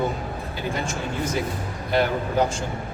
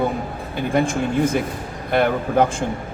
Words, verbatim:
and eventually music uh, reproduction.